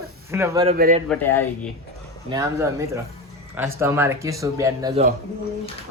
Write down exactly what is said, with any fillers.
ને બરોબર એટ બટે આવી ગઈ ને આમ જો મિત્રો આજ તો અમારે કિસ્સુ બેન ને જો